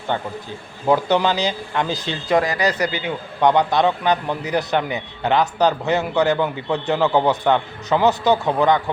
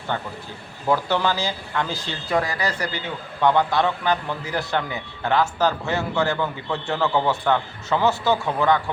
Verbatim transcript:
চেষ্টা করছি। বর্তমানে আমি শিলচর এনএস এভিনিউ বাবা তারকনাথ মন্দিরের সামনে রাস্তার ভয়ঙ্কর এবং বিপজ্জনক অবস্থার সমস্ত খবরাখবর